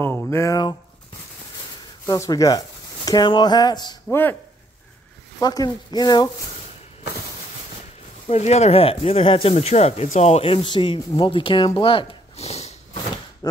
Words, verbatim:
Oh, now, what else we got? Camo hats? What? Fucking, you know, where's the other hat? The other hat's in the truck. It's all M C multicam black.